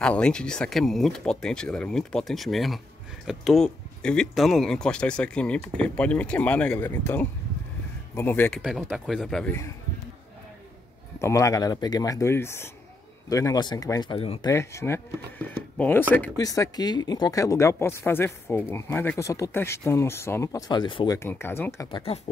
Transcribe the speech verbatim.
A lente disso aqui é muito potente, galera, muito potente mesmo. Eu tô evitando encostar isso aqui em mim, porque pode me queimar, né, galera? Então, vamos ver aqui, pegar outra coisa pra ver. Vamos lá, galera, peguei mais dois, dois negocinhos aqui pra gente fazer um teste, né? Bom, eu sei que com isso aqui, em qualquer lugar eu posso fazer fogo, mas é que eu só tô testando só. Não posso fazer fogo aqui em casa, eu não quero tacar fogo.